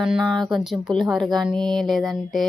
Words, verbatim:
ఏమన్నా కొంచెం పులిహోర కానీ లేదంటే